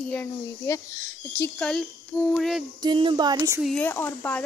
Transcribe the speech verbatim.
हिरण हुई है क्योंकि कल पूरे दिन बारिश हुई है और बादल